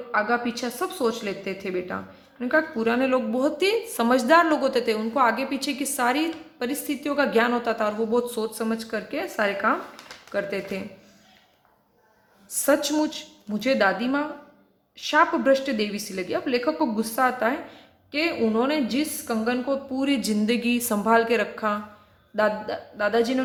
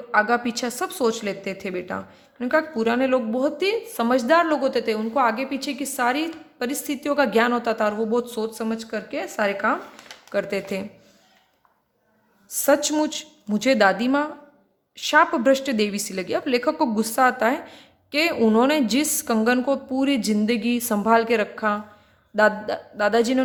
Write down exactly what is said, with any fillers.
आगा पीछा सब सोच लेते थे बेटा। उन्होंने कहा पुराने लोग बहुत ही समझदार लोग होते थे, उनको आगे पीछे की सारी परिस्थितियों का ज्ञान होता था और वो बहुत सोच समझ करके सारे काम करते थे। सचमुच मुझे दादी माँ शाप भ्रष्ट देवी सी लगी। अब लेखक को गुस्सा आता है कि उन्होंने जिस कंगन को पूरी जिंदगी संभाल के रखा, दादा दादाजी ने